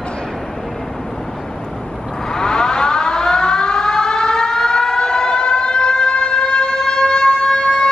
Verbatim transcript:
(no speech)